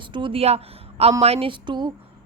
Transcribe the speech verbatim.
to दिया, अब minus two